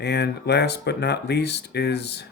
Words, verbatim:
And last but not least is